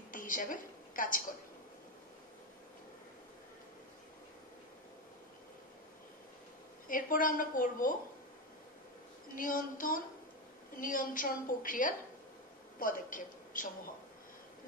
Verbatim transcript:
হিসাবে কাজ করে। এরপর আমরা পড়ব নিয়ন্ত্রণ নিয়ন্ত্রণ প্রক্রিয়ার পদক্ষেপ সমূহ।